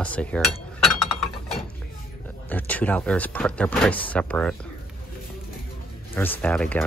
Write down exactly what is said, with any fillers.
here. They're two dollars. They're priced separate. There's that again.